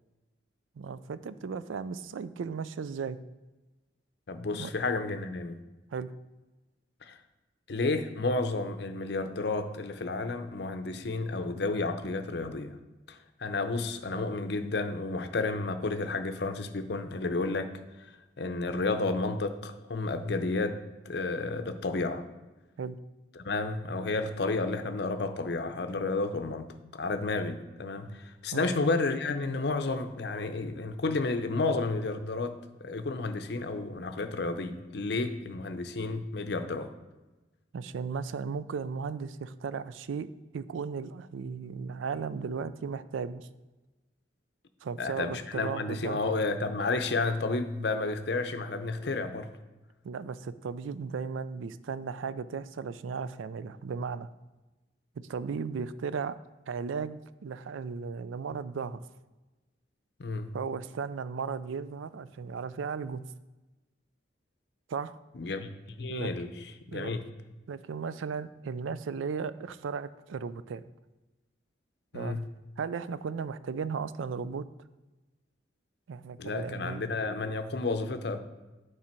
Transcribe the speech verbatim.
ما فانت بتبقى فاهم السايكل ماشيه ازاي. طب بص، في حاجة مجنناني. حلو. ليه معظم المليارديرات اللي في العالم مهندسين أو ذوي عقليات رياضية؟ أنا بص، أنا مؤمن جدا ومحترم مقولة الحاج فرانسيس بيكون اللي بيقول لك إن الرياضة والمنطق هم أبجديات آه، للطبيعة. حلو. تمام، او هي الطريقه اللي احنا بنقرا بيها الطبيعه، الرياضات والمنطق على دماغي. تمام. بس ده مش اه. مبرر يعني ان معظم يعني ان كل من معظم المليارديرات يكونوا مهندسين او من عقليات رياضيه. ليه المهندسين مليارديرات؟ عشان مثلا ممكن المهندس يخترع شيء يكون ال- العالم دلوقتي محتاجه، آه، طب فبسبب مش احنا اختراعه مهندسين بتاع. اهو؟ طب معلش، يعني الطبيب ما بيخترعش؟ ما احنا بنخترع برضه. لا، بس الطبيب دايما بيستنى حاجة تحصل عشان يعرف يعملها. بمعنى الطبيب بيخترع علاج لح- لمرض ظهر، فهو امم استنى المرض يظهر عشان يعرف يعالجه. صح؟ جميل. لكن لكن جميل. لكن مثلا الناس اللي هي اخترعت الروبوتات، تمام، امم هل احنا كنا محتاجينها اصلا روبوت؟ احنا لا، كان كبني ادمين. عندنا من يقوم بوظيفتها.